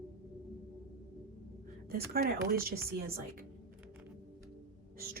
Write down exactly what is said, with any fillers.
This card I always just see as like strength.